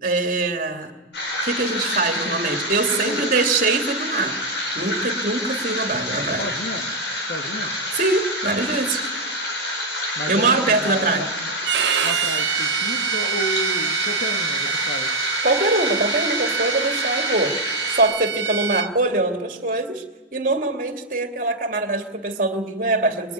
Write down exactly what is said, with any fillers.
Eh, que que a gente faz normalmente? Eu sempre deixei e fui no mar. Nunca nunca fui roubada na praia. Sozinha? Sozinha? Sim, várias vezes. Mas Eu é moro perto da uma praia. uma praia específica ou qualquer uma das praias? Qualquer uma, qualquer uma que eu for, eu vou deixar e vou. Só que você fica no mar olhando para as coisas e normalmente tem aquela camaradagem, porque o pessoal do Rio é bastante